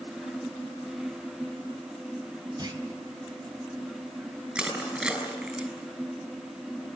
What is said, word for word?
(no speech)